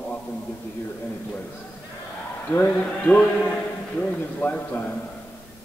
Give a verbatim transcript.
often get to hear anyplace. During, during, during his lifetime,